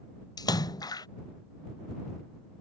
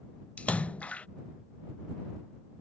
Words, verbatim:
(no speech)